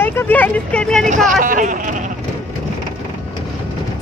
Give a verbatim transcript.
Ikaw behind the screen nga ni ko asli.